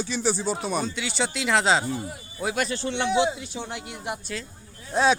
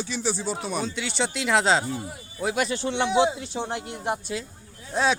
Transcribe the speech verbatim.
কিনতেছি বর্তমান উনত্রিশশো তিন হাজার। ওই পাশে শুনলাম বত্রিশশো নাকি যাচ্ছে। এক